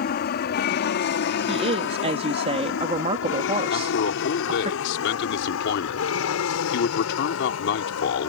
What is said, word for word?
He is, as you say, a remarkable horse. After a whole day spent in this employment, he would return about nightfall